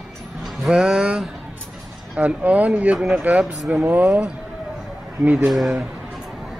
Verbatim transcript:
و الان یه دونه قبض به ما میده.